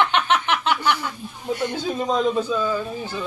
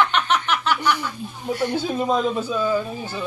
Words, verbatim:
Matamis yung lumalabas sa ano yung sa